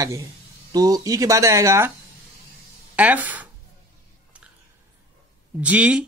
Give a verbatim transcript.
आगे है, तो ई के बाद आएगा एफ जी